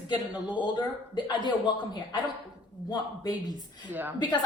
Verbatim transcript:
getting a little older, they, they're welcome here. I don't want babies. Yeah. Because